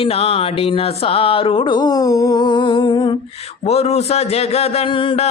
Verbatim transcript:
నాడిన సారుడు వరుస జగదండ